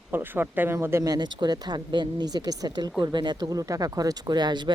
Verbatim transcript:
Short টাইমের মধ্যে manage করে থাকবেন, নিজেকে সেটেল করবেন, এতগুলো টাকা খরচ করে আসবেন।